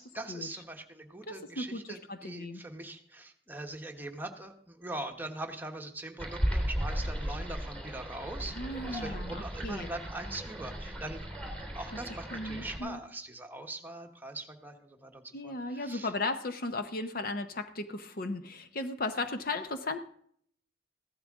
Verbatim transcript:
ist Das ist zum gut. Beispiel 'ne gute Das ist 'ne gute Geschichte, die Strategie. für mich, äh, sich ergeben hat. Äh, ja, dann habe ich teilweise zehn Produkte und schmeiße dann neun davon wieder raus. Aus welchem Ah, Grund auch immer, dann okay. bleibt eins über. Dann auch das macht natürlich Mhm. Spaß, diese Auswahl, Preisvergleich und so weiter und so fort. Ja, ja, super. Aber da hast du schon auf jeden Fall eine Taktik gefunden. Ja, super. Es war total interessant